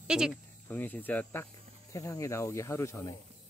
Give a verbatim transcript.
이제 동희 진짜 딱 세상에 나오기 하루 전에